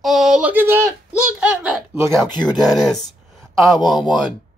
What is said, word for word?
Oh, look at that. Look at that. Look how cute that is. I want one.